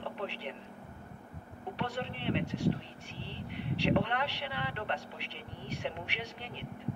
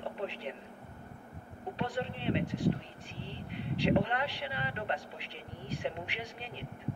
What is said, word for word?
Opožděn. Upozorňujeme cestující, že ohlášená doba zpoždění se může změnit.